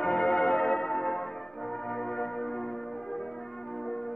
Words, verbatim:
(no speech)